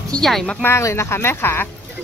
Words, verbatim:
ที่ใหญ่มากๆเลยนะคะแม่ขา